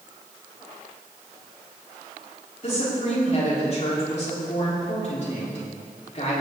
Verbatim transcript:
The Supreme Head of the Church was the foreign potentate, guided